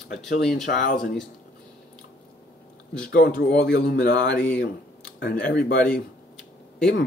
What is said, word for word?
a Chilean Childs, and he's just going through all the Illuminati and, and everybody, even